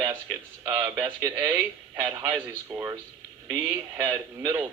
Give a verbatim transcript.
baskets. Uh, basket A had high Z scores, B had middle